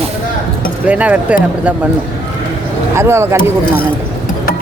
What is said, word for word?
இல்லைன்னா வெட்டு அப்படி தான் பண்ணும். அருவாவை கழுவி கொடுமாங்க.